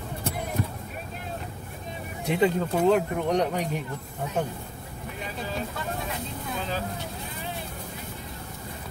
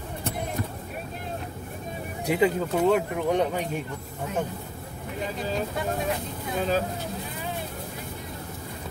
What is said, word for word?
Sige tayo forward pero wala may hatag.